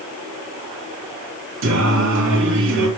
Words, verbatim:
Dario.